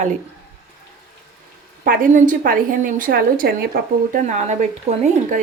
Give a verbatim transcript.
పది నుంచి పదిహేను నిమిషాలు శనగపప్పు కూడా నానబెట్టుకొని ఇంకా